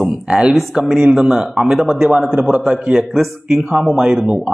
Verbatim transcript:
ആൽവിസ് കമ്പനിയിൽ നിന്ന് അമിത മദ്യപാനത്തിന് പുറത്താക്കിയ ക്രിസ് കിങ്ഹാമുമായിരുന്നു